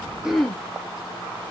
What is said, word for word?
(no speech)